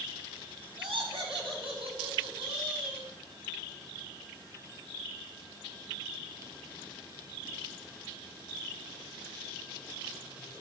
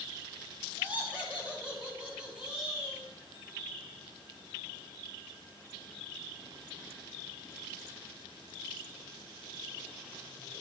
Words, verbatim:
(no speech)